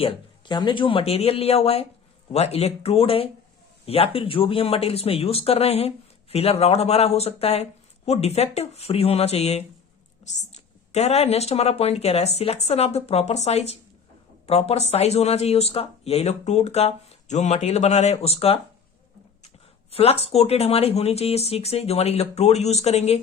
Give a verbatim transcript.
कि हमने जो मटेरियल लिया हुआ है वह इलेक्ट्रोड है या फिर जो भी हम मटेरियल इसमें यूज कर रहे हैं, फिलर रॉड हमारा हो सकता है, वो डिफेक्ट फ्री होना चाहिए। कह रहा है नेक्स्ट हमारा पॉइंट कह रहा है selection of the proper size, proper size होना चाहिए उसका या इलेक्ट्रोड का जो मटेरियल बना रहे उसका। फ्लक्स कोटेड हमारी होनी चाहिए सीक से, जो हमारी इलेक्ट्रोड यूज करेंगे